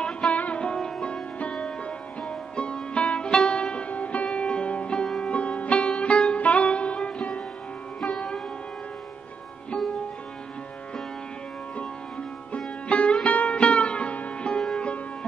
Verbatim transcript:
(no speech)